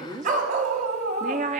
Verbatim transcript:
Nee,